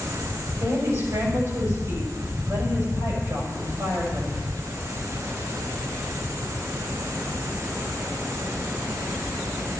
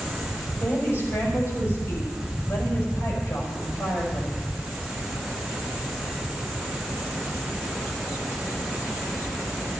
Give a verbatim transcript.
Andy scrambled to his feet, letting his pipe drop and fired him.